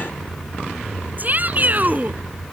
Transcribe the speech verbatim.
Damn you!